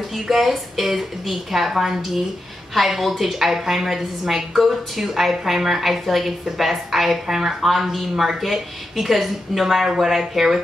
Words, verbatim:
with you guys is the Kat Von D High Voltage Eye Primer. This is my go-to eye primer. I feel like it's the best eye primer on the market because no matter what I pair with